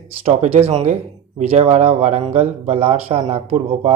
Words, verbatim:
stoppages होंगे विजयवाड़ा, वारंगल, बलारसा, नागपुर, भोपाल,